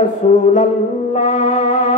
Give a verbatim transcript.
রাসূলুল্লাহ।